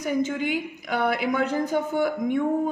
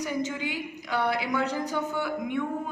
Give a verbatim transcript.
century, uh, emergence of uh, new